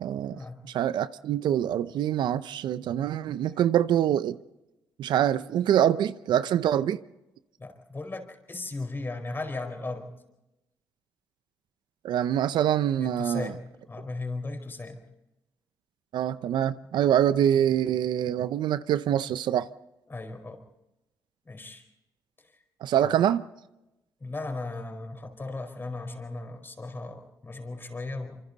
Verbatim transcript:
آه، مش عارف اكسنت ولا ار بي، ما اعرفش. تمام، ممكن برضو. مش عارف، ممكن ار بي، الاكسنت ار بي. لا، بقول لك اس يو في يعني عالية عن الأرض. يعني مثلا. هي توسان، اه. عربية هيونداي توسان. آه، تمام، ايوه ايوه، دي موجود منها كتير في مصر الصراحه. أيوه أه. ماشي. اسالك طب انا. لا، أنا هضطر أقفل أنا عشان أنا الصراحة مشغول شوية.